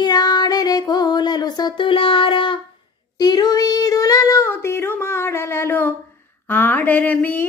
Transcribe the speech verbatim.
ఆడెరె కోలలు సతులారా తిరువీధులలో తిరుమాడలలో ఆడెరె మీ